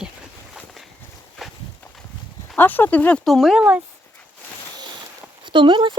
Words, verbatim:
трошки. А що, ти вже втомилась? Втомилася